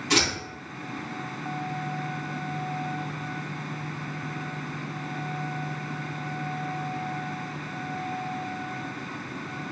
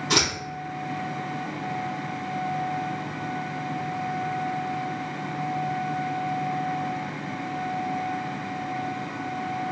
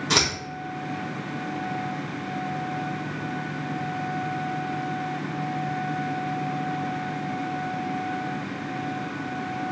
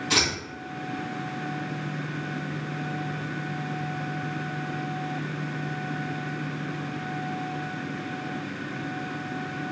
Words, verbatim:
(no speech)